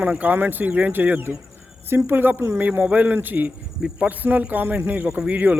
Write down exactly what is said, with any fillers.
మనం కామెంట్స్ ఇవేం చేయొద్దు. సింపుల్గా మీ మొబైల్ నుంచి మీ పర్సనల్ కామెంట్ని ఒక వీడియోలో